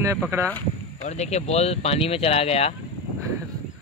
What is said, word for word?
ने पकड़ा और देखिए बॉल पानी में चला गया।